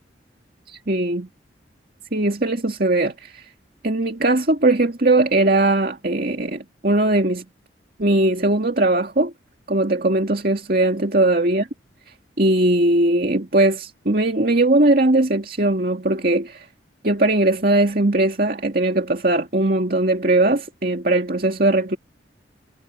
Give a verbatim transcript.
Sí, sí, suele suceder. En mi caso, por ejemplo, era eh, uno de mis, mi segundo trabajo. Como te comento, soy estudiante todavía. Y pues me, me llevó una gran decepción, ¿no? Porque yo para ingresar a esa empresa he tenido que pasar un montón de pruebas eh, para el proceso de reclutamiento.